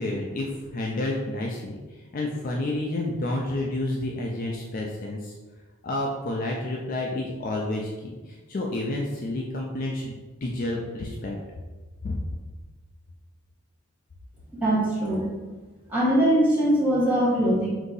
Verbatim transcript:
fair if handled nicely, and funny reason don't reduce the agent's patience. A polite reply is always key. So even silly complaints deserve respect. That's true. Another instance was a clothing.